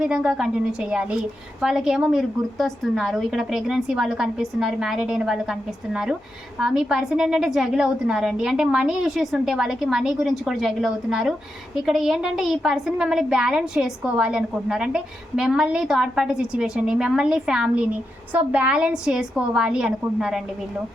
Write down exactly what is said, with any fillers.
విధంగా కంటిన్యూ చేయాలి. వాళ్ళకేమో మీరు గుర్తొస్తున్నారు, ఇక్కడ ప్రెగ్నెన్సీ వాళ్ళు కనిపిస్తున్నారు, మ్యారీడ్ అయిన వాళ్ళు కనిపిస్తున్నారు. మీ పర్సన్ ఏంటంటే జగిల్ అవుతున్నారండి, అంటే మనీ ఇష్యూస్ ఉంటే వాళ్ళకి మనీ గురించి కూడా జగిల్ అవుతున్నారు. ఇక్కడ ఏంటంటే ఈ పర్సన్ మిమ్మల్ని బ్యాలెన్స్ చేసుకోవాలి అనుకుంటున్నారు, అంటే మిమ్మల్ని థర్డ్ పార్టీ సిచ్యువేషన్ని, మిమ్మల్ని ఫ్యామిలీని సో బ్యాలెన్స్ చేసుకోవాలి అనుకుంటున్నారండి వీళ్ళు.